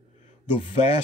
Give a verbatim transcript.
The vast